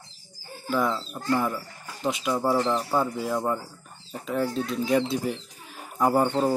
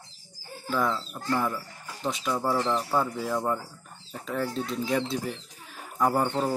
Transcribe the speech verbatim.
আপনার দশটা বারোটা পারবে, আবার একটা এক দুই দিন গ্যাপ দিবে, আবার পরবর্তী